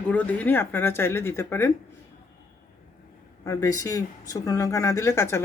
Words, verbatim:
গুঁড়ো দিইনি, আপনারা চাইলে দিতে পারেন। আর বেশি শুকনো লঙ্কা না দিলে কাঁচা